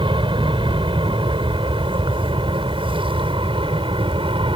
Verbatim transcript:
(no speech)